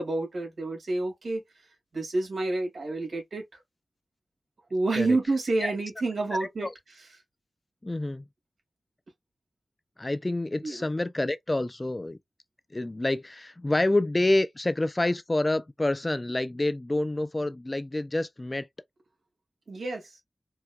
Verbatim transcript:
about it. They would say, okay, this is my right, I will get it. Who are you Correct. to say That's anything somewhere about correct. it? Mm-hmm. I think it's Yeah. somewhere correct also. It- like, why would they sacrifice for a person like they don't know, for like they just met? Yes.